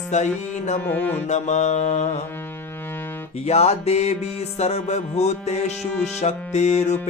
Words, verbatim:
तस्यै नमो नमः। या देवी सर्वभूतेषु शक्तिरूपेण